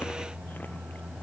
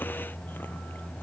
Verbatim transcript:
(no speech)